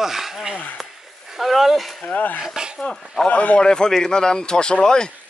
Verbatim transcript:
Ja, var det forvirrende den tors og blad?